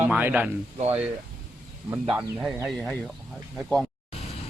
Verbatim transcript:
ไม้ดันรอยมันดันให้ให้ให้ให้กล้อง